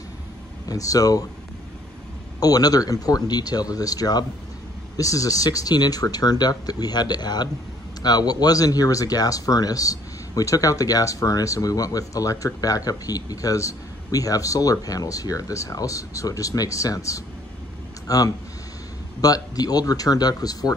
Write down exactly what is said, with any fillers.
And so, oh, another important detail to this job. This is a sixteen inch return duct that we had to add. Uh, what was in here was a gas furnace. We took out the gas furnace and we went with electric backup heat because we have solar panels here at this house, so it just makes sense. Um, but the old return duct was fourteen